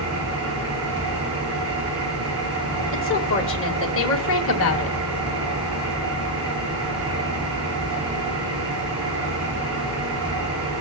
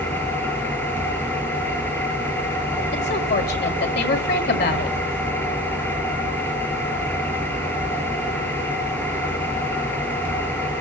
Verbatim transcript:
It's so fortunate that they were frank about it.